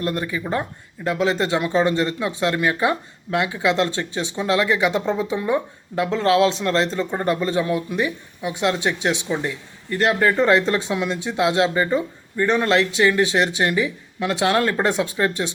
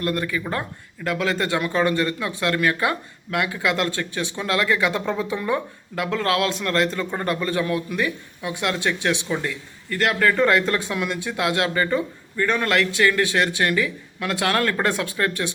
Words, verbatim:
వాళ్ళందరికీ కూడా ఈ డబ్బులు అయితే జమ కావడం జరుగుతుంది. ఒకసారి మీ యొక్క బ్యాంక్ ఖాతాలు చెక్ చేసుకోండి. అలాగే గత ప్రభుత్వంలో డబ్బులు రావాల్సిన రైతులకు కూడా డబ్బులు జమ అవుతుంది, ఒకసారి చెక్ చేసుకోండి. ఇదే అప్డేటు రైతులకు సంబంధించి తాజా అప్డేటు. వీడియోను లైక్ చేయండి, షేర్ చేయండి. మన ఛానల్ని ఇప్పుడే సబ్స్క్రైబ్ చేసుకోండి.